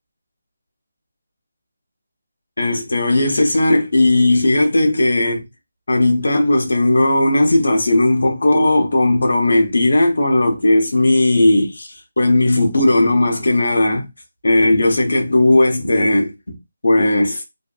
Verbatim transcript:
Este, oye César, y fíjate que ahorita pues tengo una situación un poco comprometida con lo que es mi, pues mi futuro, ¿no? Más que nada. Eh, yo sé que tú, este, pues